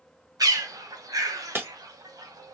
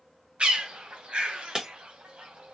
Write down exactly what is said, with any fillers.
(no speech)